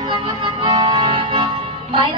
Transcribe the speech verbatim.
Bye.